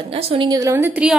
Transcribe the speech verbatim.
so நீங்க இதுல வந்து த்ரீ